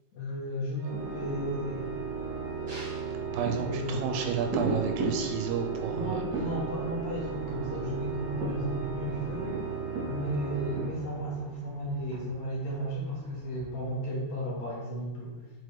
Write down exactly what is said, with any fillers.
Euh, je couperai. Par exemple, tu tranchais la table avec le ciseau pour... euh, Non, non, pas, non, pas des trucs comme ça. Je vais couper par exemple une feuille, mais, mais ça va, ça, ça va les, ça va les déranger parce que c'est pendant qu'elle parle, par exemple.